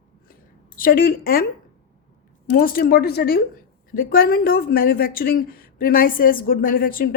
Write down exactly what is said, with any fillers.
Schedule M, most important schedule, requirement of manufacturing premises, good manufacturing